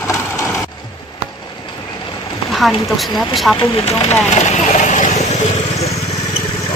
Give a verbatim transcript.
ꯅꯍꯥꯟꯒꯤ ꯇꯧꯁꯜꯂꯒ ꯄꯩꯁꯥ ꯄꯨꯈꯤꯕꯗꯣ ꯑꯃꯨꯛ ꯂꯥꯛꯑꯦ